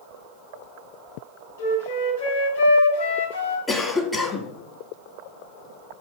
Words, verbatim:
(no speech)